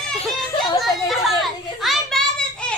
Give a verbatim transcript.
I'm bad at it.